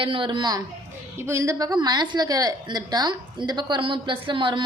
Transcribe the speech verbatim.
வருமா? இப்போ இந்த பக்கம் மைனஸில் இருக்கிற இந்த டேர்ம் இந்த பக்கம் வரும்போது ப்ளஸில் மாறுமா?